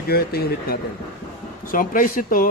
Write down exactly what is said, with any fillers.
Ito yung rate natin. So, ang price ito